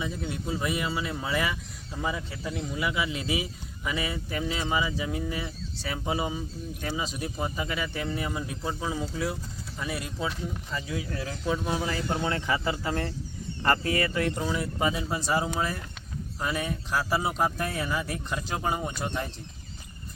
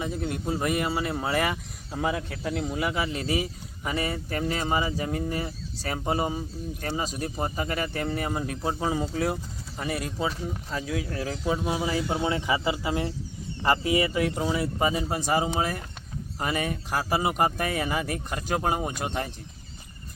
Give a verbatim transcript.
આજે કે વિપુલભાઈએ અમને મળ્યા, અમારા ખેતરની મુલાકાત લીધી અને તેમને અમારા જમીનને સેમ્પલો તેમના સુધી પહોંચતા કર્યા. તેમને અમને રિપોર્ટ પણ મોકલ્યો અને રિપોર્ટ આ જોઈ રિપોર્ટમાં પણ એ પ્રમાણે ખાતર તમે આપીએ તો એ પ્રમાણે ઉત્પાદન પણ સારું મળે અને ખાતરનો કાપ થાય એનાથી ખર્ચો પણ ઓછો થાય છે.